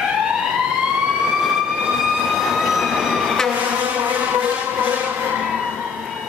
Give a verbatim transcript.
(no speech)